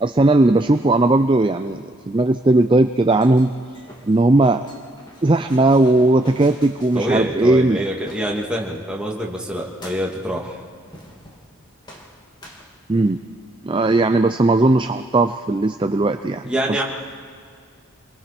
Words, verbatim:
اصل انا اللي بشوفه انا برضو يعني في دماغي ستيريوتايب كده عنهم، ان هم زحمه وتكاتك ومش عارف طبيعي طبيعي ما ايه. هي كده يعني، فاهم فاهم قصدك، بس لا هي تتراح. امم يعني بس ما اظنش احطها في الليسته دلوقتي يعني يعني بس.